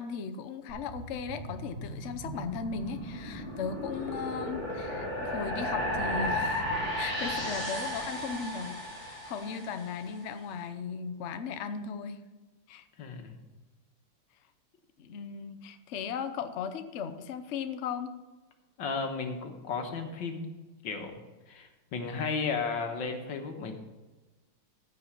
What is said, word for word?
thì cũng khá là ok đấy, có thể tự chăm sóc bản thân mình ấy. Tớ cũng uh, hồi đi học thì thực sự là tớ nấu ăn không nhiều, hầu như toàn là đi ra ngoài quán để ăn thôi. Ừ. Ừm, Thế uh, cậu có thích kiểu xem phim không? Ờ, mình cũng có xem phim, kiểu mình hay à, lên Facebook mình